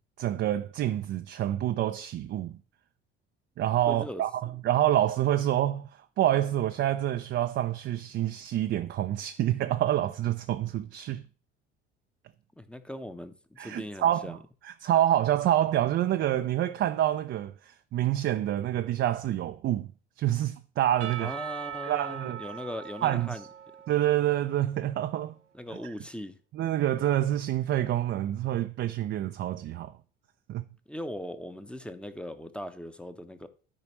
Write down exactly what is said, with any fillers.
整个镜子全部都起雾，然后会热死。然后然后老师会说不好意思，我现在真的需要上去吸吸一点空气，然后老师就冲出去。哎那跟我们这边也很像。超超好笑，超屌，就是那个你会看到那个明显的那个地下室有雾，就是大家的那个大家啊，的有那个有那个汗气，汗，对对对对，然后那个雾气。那个真的是心肺功能会被训练的超级好。因为我我们之前那个我大学的时候的那个